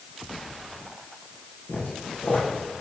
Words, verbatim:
(no speech)